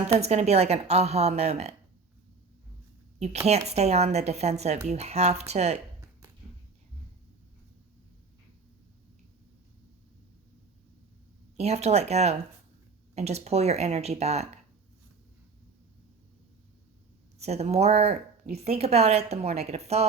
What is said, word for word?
Something's going to be like an aha moment. You can't stay on the defensive. You have to you have to let go and just pull your energy back. So the more you think about it, the more negative thoughts